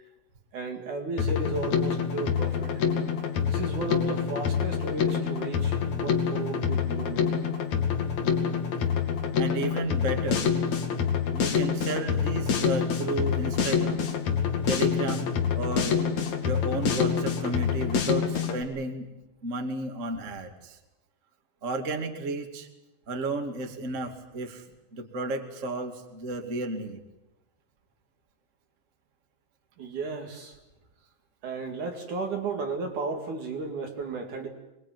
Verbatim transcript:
and every cell is almost pure profit. This is one of the fastest ways to reach one crore with no money. And even better, you can sell these uh, through Instagram, Telegram, or your own WhatsApp community without spending money on ads. Organic reach alone is enough if the product solves the real need. Yes, and let's talk about another powerful zero investment method.